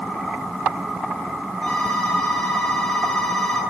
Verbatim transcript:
(no speech)